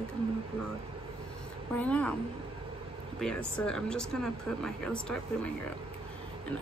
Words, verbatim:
I'm gonna vlog right now. But yeah, so I'm just gonna put my hair, let's start putting my hair up. And